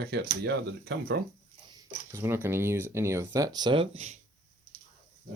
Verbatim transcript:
back out to the yard that it come from, because we're not going to use any of that, sadly.